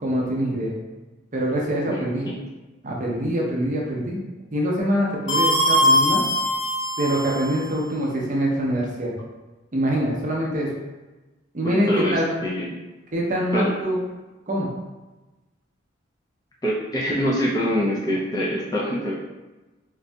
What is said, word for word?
como no tienes idea. Pero gracias a eso aprendí, aprendí, aprendí, aprendí. Y en dos semanas te podría decir que aprendí más de lo que aprendí en esos últimos seis semestres de la universidad. Imagina, solamente eso. Imagina qué Pero tal, este, qué tan mal claro, tú, ¿cómo? pues, no sé, perdón, es que te estaba